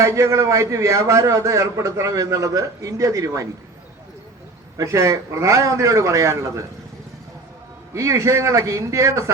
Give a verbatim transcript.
രാജ്യങ്ങളുമായിട്ട് വ്യാപാരം അത് ഏർപ്പെടുത്തണം എന്നുള്ളത് ഇന്ത്യ തീരുമാനിക്കും. പക്ഷേ പ്രധാനമന്ത്രിയോട് പറയാനുള്ളത് ഈ വിഷയങ്ങളൊക്കെ ഇന്ത്യയുടെ